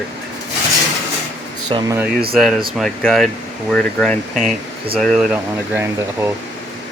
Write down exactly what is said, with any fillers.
So I'm going to use that as my guide where to grind paint, because I really don't want to grind that whole